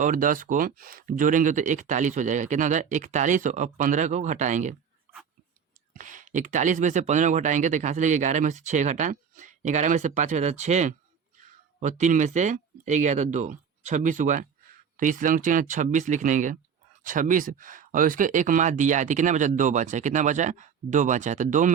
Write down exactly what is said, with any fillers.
और दस को जोड़ेंगे तो इकतालीस हो जाएगा। कितना होता है इकतालीस, और पंद्रह को घटाएंगे, इकतालीस में से पंद्रह को घटाएंगे तो यहाँ से लेके ग्यारह में से छः घटा, ग्यारह में से पाँच घटा छः, और तीन में से एक गया तो दो, छब्बीस हुआ। तो इस लंग छब्बीस लिख लेंगे, छब्बीस, और उसके एक माह दिया है तो कितना बचा दो बचा, कितना बचा दो बचा। तो दो